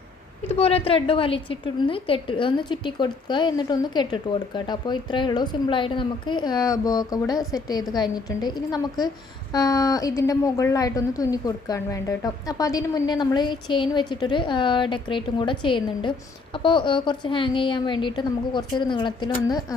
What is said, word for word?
ഇതുപോലെ ത്രെഡ് വലിച്ചിട്ടൊന്ന് തെട്ട് ഒന്ന് ചുറ്റി കൊടുക്കുക, എന്നിട്ടൊന്ന് കെട്ടിട്ട് കൊടുക്കുക കേട്ടോ. അപ്പോൾ ഇത്രയേ ഉള്ളൂ. സിമ്പിളായിട്ട് നമുക്ക് ബോ ഒക്കെ ഇവിടെ സെറ്റ് ചെയ്ത് കഴിഞ്ഞിട്ടുണ്ട്. ഇനി നമുക്ക് ഇതിൻ്റെ മുകളിലായിട്ടൊന്ന് തുന്നി കൊടുക്കുകയാണ് വേണ്ട കേട്ടോ. അപ്പോൾ അതിന് മുന്നേ നമ്മൾ ചെയിൻ വെച്ചിട്ടൊരു ഡെക്കറേറ്റും കൂടെ ചെയ്യുന്നുണ്ട്. അപ്പോൾ കുറച്ച് ഹാങ് ചെയ്യാൻ വേണ്ടിയിട്ട് നമുക്ക് കുറച്ചൊരു നീളത്തിലൊന്ന്